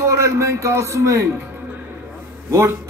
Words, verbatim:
Որ էլ մենք ասում ենք, որ